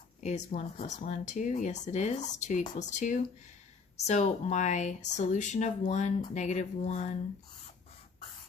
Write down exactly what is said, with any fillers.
is one plus one, two. Yes, it is. two equals two. So my solution of one, negative one,